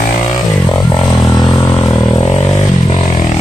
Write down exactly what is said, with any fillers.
(no speech)